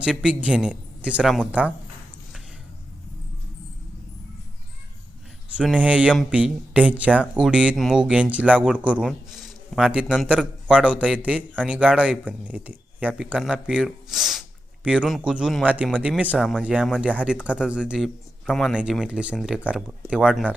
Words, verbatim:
चे पीक घेणे. तिसरा मुद्दा, शून्य हे एम पी, ढेच्या, उडीद, मूग यांची लागवड करून मातीत नंतर वाढवता येते आणि गाडावी पण येते. या पिकांना पेर पेरून कुजून मातीमध्ये मिसळा, म्हणजे यामध्ये हरित खताचं जे प्रमाण आहे जमिनीतले सेंद्रिय कार्बन ते वाढणार.